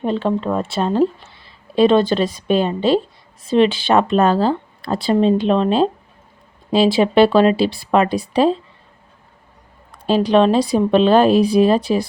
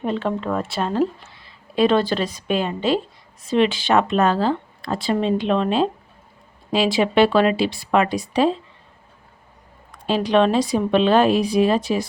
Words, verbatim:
Welcome to our channel. ఈరోజు recipe అండి, sweet shop లాగా అచ్చం ఇంట్లోనే నేను చెప్పే కొన్ని టిప్స్ పాటిస్తే ఇంట్లోనే సింపుల్గా ఈజీగా చేసు